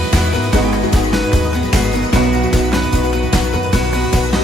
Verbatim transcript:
(no speech)